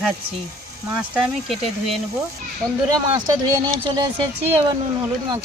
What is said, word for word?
খাচ্ছি মাছটা আমি কেটে ধুয়ে নেব। বন্ধুরা মাছটা ধুয়ে নিয়ে চলে এসেছি, এবার নুন হলুদ মাখিয়ে